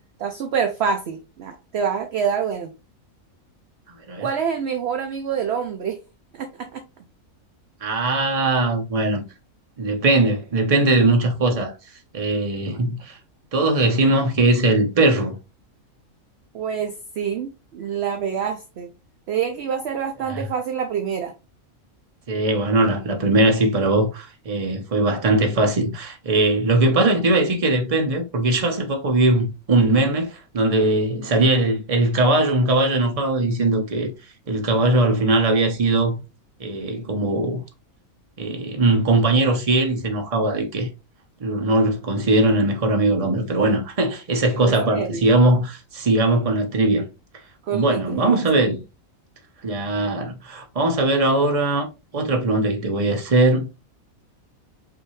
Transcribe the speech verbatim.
Está súper fácil. Nah, te vas a quedar, bueno. A ver, a ¿Cuál ver. es el mejor amigo del hombre? Ah, bueno, depende, depende de muchas cosas. Eh, todos decimos que es el perro. Pues sí, la pegaste. Te dije que iba a ser bastante Ah, fácil la primera. sí, bueno, la, la primera sí para vos eh, fue bastante fácil. Eh, lo que pasa es que te iba a decir que depende, porque yo hace poco vi un, un meme donde salía el, el caballo, un caballo enojado diciendo que el caballo al final había sido eh, como eh, un compañero fiel y se enojaba de que no los consideran el mejor amigo del hombre. Pero bueno, esa es cosa ¿En aparte. serio? Sigamos, sigamos con la trivia. Con la Bueno, vamos a trivia, ver. sí. Claro. Vamos a ver ahora otra pregunta que te voy a hacer.